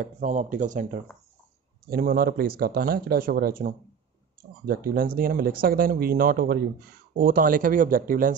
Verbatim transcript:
from optical centre इन्हें मैं उन्होंने रिप्लेस करता है ना dash over H no objective lens दी है ना मैं लिख सकता इन्हूं वी नॉट ओवर यू वो तो लिखा भी ऑब्जेक्टिव लेंस